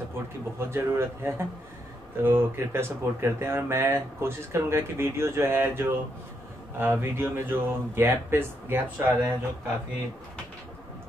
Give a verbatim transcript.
Support की बहुत ज़रूरत है, तो कृपया सपोर्ट करते हैं। और मैं कोशिश करूंगा कि वीडियो जो है, जो आ, वीडियो में जो गैप पे गैप्स आ रहे हैं, जो काफ़ी